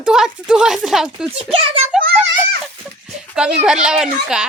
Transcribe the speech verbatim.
तू हाच तू हाच लागतोच कमी भरला म्हणून का